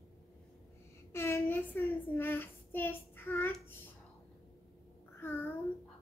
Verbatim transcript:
And this one's Master's Touch Chrome.